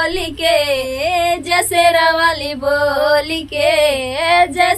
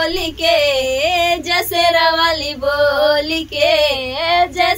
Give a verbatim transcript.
बोली के जैसे रवाली बोली के जैसे